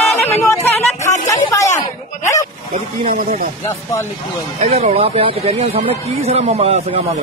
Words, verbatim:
ਮੈਨੂੰ ਉੱਥੇ ਨਾ ਖਰਚਾ ਨਹੀਂ ਪਾਇਆ। ਕੀ ਨਾਮ ਹੈ ਤੁਹਾਡਾ? ਜਸਪਾਲ ਲਿਖੂ। ਇਹਦਾ ਰੌਲਾ ਪਿਆ ਕਚਹਿਰੀਆਂ ਦੇ ਸਾਹਮਣੇ, ਕੀ ਸਾਰਾ ਸੀਗਾ ਮਾਮਲਾ?